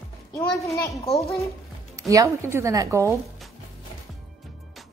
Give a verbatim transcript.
You want the net golden? Yeah, we can do the net gold.